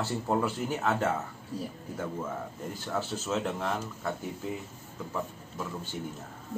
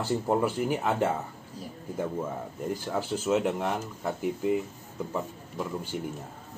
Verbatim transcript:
Masing folders ini ada, iya. Kita buat. Jadi harus sesuai dengan K T P tempat berdomisilinya.